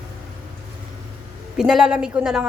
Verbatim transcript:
Pinalalamig ko na lang